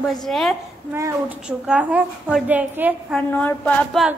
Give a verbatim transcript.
बजे मैं उठ चुका हूँ और देखिए हन और पापा